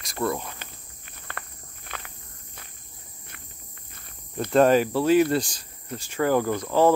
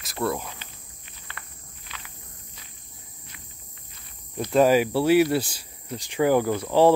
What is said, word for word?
squirrel. But I believe this this trail goes all the